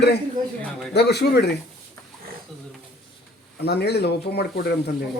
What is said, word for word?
Raghu shoe ಬಿಡ್ರಿ ನಾನು ಹೇಳಿಲ್ಲ ಓಪನ್ ಮಾಡಿಕೊಡ್ರಿ ಅಂತಂದೇಳಿ